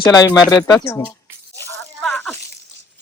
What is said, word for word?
ce l'hai mai arretato?